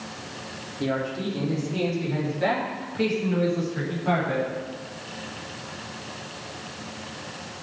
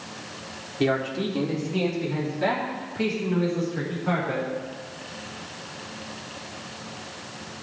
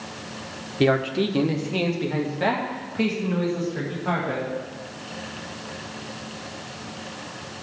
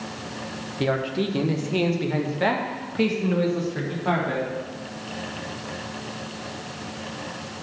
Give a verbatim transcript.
The Archdeacon, his hands behind his back, paced the noiseless turkey carpet.